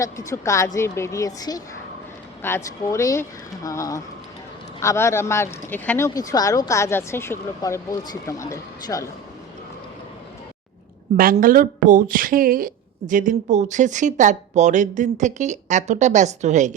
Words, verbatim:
কিছু কাজে বেরিয়েছি, কাজ করে আবার আমার এখানেও কিছু আরও কাজ আছে, সেগুলো পরে বলছি তোমাদের। চলো। ব্যাঙ্গালোর পৌঁছে যেদিন পৌঁছেছি তার পরের দিন থেকেই এতটা ব্যস্ত হয়ে